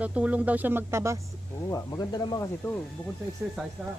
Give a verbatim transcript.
Tutulong daw siya magtabas. Oo nga, maganda naman kasi to. Bukod sa exercise, na